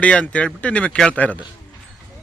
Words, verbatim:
ಅಂತ ಹೇಳ್ಬಿಟ್ಟು ನಿಮಗೆ ಕೇಳ್ತಾ ಇರೋದು.